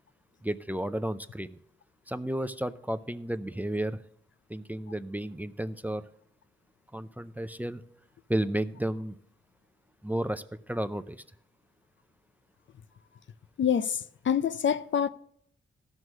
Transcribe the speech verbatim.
get rewarded on screen. Some viewers start copying that behavior, thinking that being intense or confrontational will make them more respected or noticed. Yes, and the sad part